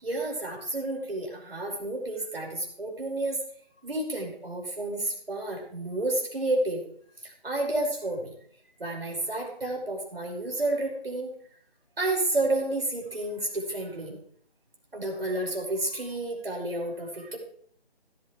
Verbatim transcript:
Yes, absolutely. I have noticed that spontaneous weekend often spark most creative ideas for me. When I set up of my usual routine, I suddenly see things differently. The colors of a street, the layout of a kitchen,